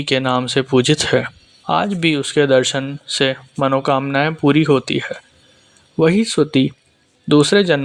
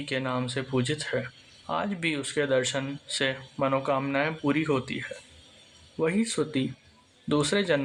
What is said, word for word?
के नाम से पूजित है। आज भी उसके दर्शन से मनोकामनाएं पूरी होती है। वही सती दूसरे जन्म